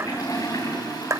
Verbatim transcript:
(no speech)